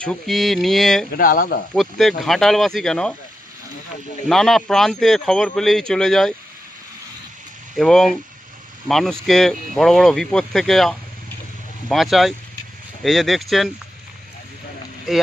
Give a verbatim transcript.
ঝুঁকি নিয়ে প্রত্যেক ঘাটালবাসী কেন নানা প্রান্তে খবর পেলেই চলে যায় এবং মানুষকে বড় বড় বিপদ থেকে বাঁচায়। এই যে দেখছেন